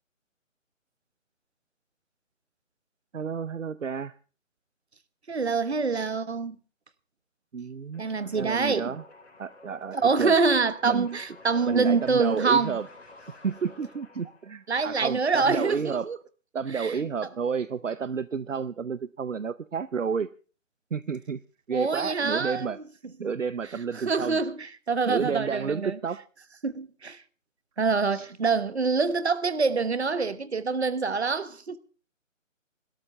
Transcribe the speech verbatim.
Hello, hello Trà. Hello, hello. Ừm, Đang làm gì đang làm gì đây? đó? À, à, à, Ủa, ok. tâm Mình tâm mình lại linh tâm tương đầu ý thông. hợp. Lại À lại không, nữa tâm rồi. đầu ý hợp. Tâm đầu ý hợp thôi, không phải tâm linh tương thông. Tâm linh tương thông là nó cái khác rồi. Ghê Ủa vậy quá, nửa đêm hả? mà nửa đêm mà tâm linh tương thông. Thôi thôi thôi Nửa thôi, đêm thôi đang đừng lướt đừng đừng. TikTok. Thôi thôi thôi, đừng lướt TikTok tiếp đi, đừng có nói về cái chữ tâm linh sợ lắm.